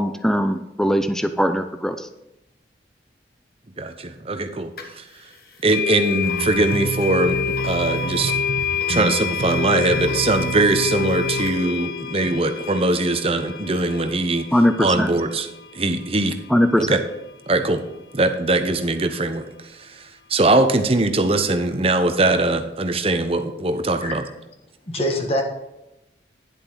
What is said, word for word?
long-term relationship partner for growth. Gotcha. Okay, cool. And, and forgive me for uh, just trying to simplify in my head, but it sounds very similar to maybe what Hormozi has done doing when he one hundred percent onboards. He he. one hundred percent. Okay. All right. Cool. That that gives me a good framework. So I'll continue to listen now with that uh, understanding what what we're talking about. Jason, that